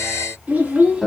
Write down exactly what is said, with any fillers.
Bibi.